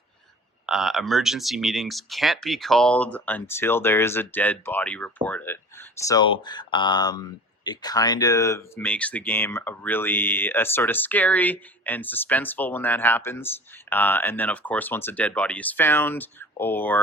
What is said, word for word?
Uh, emergency meetings can't be called until there is a dead body reported. So um, it kind of makes the game a really a sort of scary and suspenseful when that happens. Uh, and then, of course, once a dead body is found or